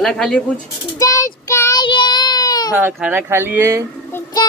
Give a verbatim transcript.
खाना खा लिए कुछ? हाँ खाना खा लिए।